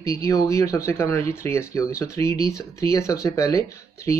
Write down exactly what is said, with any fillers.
P की होगी और सबसे कम एनर्जी थ्री एस की होगी। So three D three S सबसे पहले, थ्री